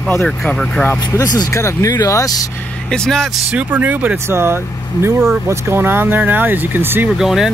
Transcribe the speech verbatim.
other cover crops. But this is kind of new to us. It's not super new, but it's uh, newer what's going on there now. As you can see, we're going in.